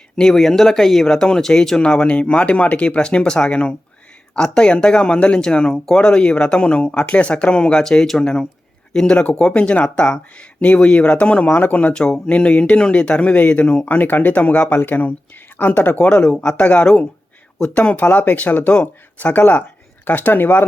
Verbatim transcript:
నీవు ఎందులకై ఈ వ్రతమును చేయుచున్నావని మాటిమాటికి ప్రశ్నింపసాగెను. అత్త ఎంతగా మందలించినను కోడలు ఈ వ్రతమును అట్లే సక్రమముగా చేయుచుండెను. ఇందులకు కోపించిన అత్త, నీవు ఈ వ్రతమును మానకున్నచో నిన్ను ఇంటి నుండి తరిమివేయుదును అని ఖండితముగా పలికెను. అంతట కోడలు, అత్తగారు ఉత్తమ ఫలాపేక్షలతో సకల కష్ట నివారణ